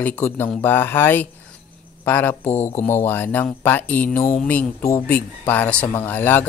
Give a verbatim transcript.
likod ng bahay para po gumawa ng painuming tubig para sa mga alaga.